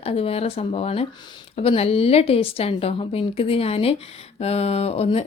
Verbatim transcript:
അത് വേറെ സംഭവമാണ്. അപ്പോൾ നല്ല ടേസ്റ്റാണ് കേട്ടോ. അപ്പോൾ എനിക്കിത് ഞാൻ ഒന്ന്